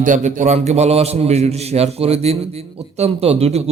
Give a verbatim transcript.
যদি আপনি কোরআনকে ভালোবাসেন ভিডিওটি শেয়ার করে দিন। অত্যন্ত দুটি